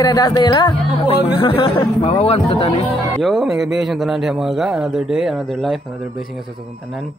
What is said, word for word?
Redas day lah. Mawawan sa tanan. Yo, may gabi siyang tanan diha mga ga. Another day, another life, another blessing sa tutong tanan.